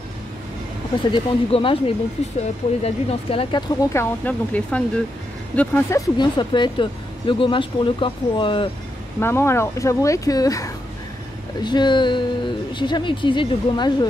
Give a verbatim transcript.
Après ça dépend du gommage, mais bon, plus pour les adultes dans ce cas là, quatre euros quarante-neuf, donc les fans de, de princesse, ou bien ça peut être le gommage pour le corps pour euh, maman. Alors j'avouerai que je j'ai jamais utilisé de gommage